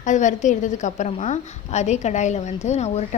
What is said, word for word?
அது வறுத்து எடுத்ததுக்கப்புறமா அதே கடாயில் வந்து நான் ஒரு